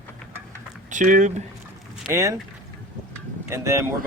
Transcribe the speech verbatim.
tube in, and then we're